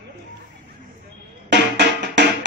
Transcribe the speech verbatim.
(no speech)